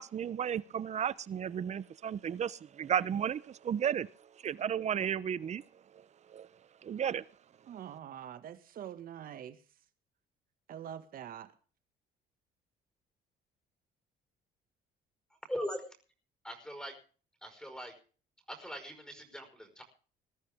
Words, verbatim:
ask me, why you come and ask me every minute for something? Just, we got the money, just go get it. Shit, I don't want to hear what you need. Go get it. Aw, that's so nice. I love that. I feel like, I feel like, I feel like, I feel like even this example at the top,